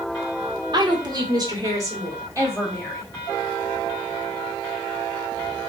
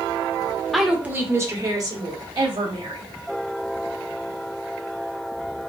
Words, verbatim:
I don't believe Mister Harrison will ever marry her.